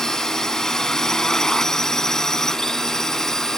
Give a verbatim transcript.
(no speech)